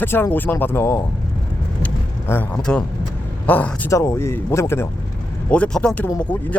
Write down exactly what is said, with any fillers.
색칠하는 거 오십만 원 받으면 에휴, 아무튼 아 진짜로 이 못해 먹겠네요. 어제 밥도 한 끼도 못 먹고 이제